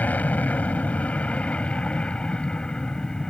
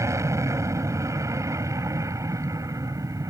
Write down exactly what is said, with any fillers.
(no speech)